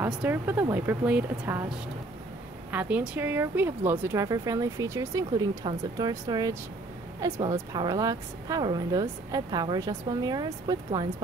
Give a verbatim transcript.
Faster with a wiper blade attached. At the interior, we have loads of driver-friendly features including tons of door storage, as well as power locks, power windows, and power adjustable mirrors with blind spot